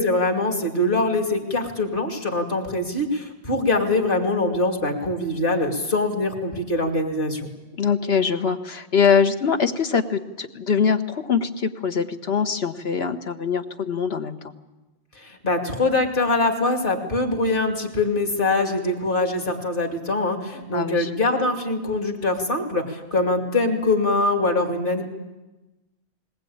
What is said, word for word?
C'est vraiment c'est de leur laisser carte blanche sur un temps précis pour garder vraiment l'ambiance, bah, conviviale sans venir compliquer l'organisation. OK, je vois et heu, justement, est-ce que ça peut t devenir trop compliqué pour les habitants si on fait intervenir trop de monde en même temps? Bah, trop d'acteurs à la fois, ça peut brouiller un petit peu le message et décourager certains habitants, hein. Ah Donc, oui. heu, garde un fil conducteur simple, comme un thème commun ou alors une